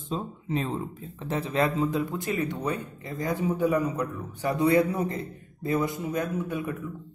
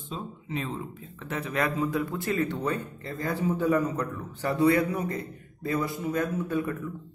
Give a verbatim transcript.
बसो नेव रुपया। कदाच व्याज मुद्दल पूछी लीधुं होय के व्याज मुद्दल आनुं કેટલું, सादुं व्याज नो के बे वर्षनुं व्याज मुद्दल કેટલું।